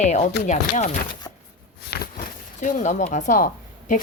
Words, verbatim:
어디냐면 쭉 넘어가서